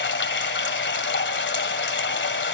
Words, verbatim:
(no speech)